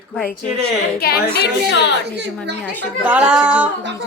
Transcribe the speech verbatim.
ভাইকে candid shot নিজমানি আশীর্বাদ